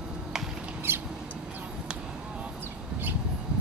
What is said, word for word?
(no speech)